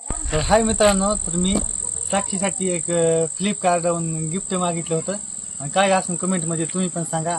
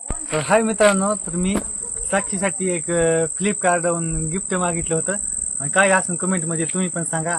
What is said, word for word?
तर हाय मित्रांनो, तर मी साक्षीसाठी एक फ्लिपकार्टवरून गिफ्ट मागितलं होतं आणि काय असं कमेंट मध्ये तुम्ही पण सांगा.